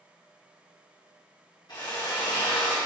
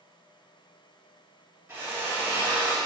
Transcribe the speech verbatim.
(no speech)